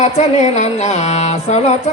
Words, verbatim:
ชะเนนันนาสล